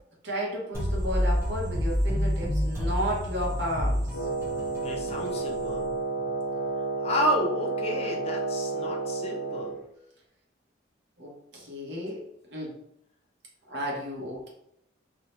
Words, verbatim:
Try to push the ball upward with your fingertips, not your palms. Yes, sounds simple. Oh, okay, that's not simple. Okay. Mm. Are you okay?